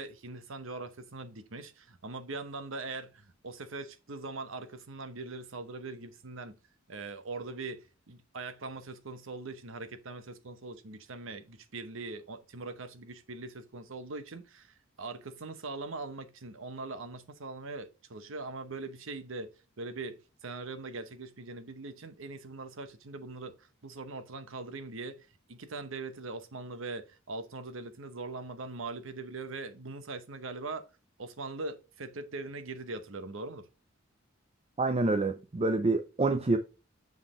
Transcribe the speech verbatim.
Hindistan coğrafyasına dikmiş. Ama bir yandan da eğer o sefere çıktığı zaman arkasından birileri saldırabilir gibisinden e, orada bir ayaklanma söz konusu olduğu için, hareketlenme söz konusu olduğu için, güçlenme, güç birliği, Timur'a karşı bir güç birliği söz konusu olduğu için arkasını sağlama almak için onlarla anlaşma sağlamaya çalışıyor. Ama böyle bir şey de, böyle bir senaryonun da gerçekleşmeyeceğini bildiği için en iyisi bunları savaş içinde bunları, bu sorunu ortadan kaldırayım diye iki tane devleti de, Osmanlı ve Altınordu Devleti'ni zorlanmadan mağlup edebiliyor ve bunun sayesinde galiba Osmanlı Fetret devrine girdi diye hatırlıyorum. Doğru mudur? Aynen öyle. Böyle bir on iki yıl